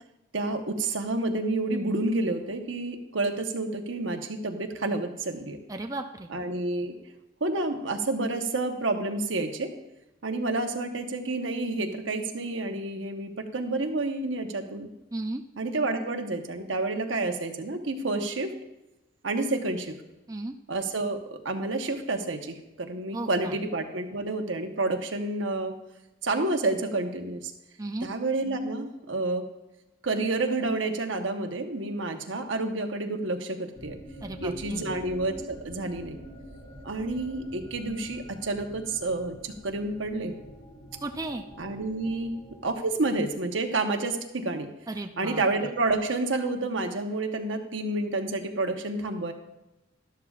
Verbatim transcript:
त्या उत्साहामध्ये मी एवढी बुडून गेले होते, की कळतच नव्हतं, की माझी तब्येत खालावत चालली आहे. अरे बापरे! आणि हो ना, असं बरचसं प्रॉब्लेम्स यायचे आणि मला असं वाटायचं, की नाही हे तर काहीच नाही आणि हे मी पटकन बरी होईन याच्यातून हं, आणि ते वाढत, वाढत जायचं आणि त्यावेळेला काय असायचं ना, की फर्स्ट शिफ्ट आणि सेकंड शिफ्ट हं. असं आम्हाला शिफ्ट असायची. कारण मी हो का? क्वालिटी डिपार्टमेंटमध्ये होते आणि प्रोडक्शन चालू असायचं कंटिन्युअस. हं, त्यावेळेला ना करियर घडवण्याच्या नादामध्ये मी माझ्या आरोग्याकडे दुर्लक्ष करतेय, अरे याची बापरे! जाणीवच झाली नाही. आणि एके दिवशी अचानकच अ, चक्कर येऊन पडले कुठे? आणि ऑफिसमध्येच म्हणजे कामाच्याच ठिकाणी अरे आणि त्यावेळेला बापरे! प्रोडक्शन चालू होतं. माझ्यामुळे त्यांना तीन मिनिटांसाठी प्रोडक्शन थांबवायला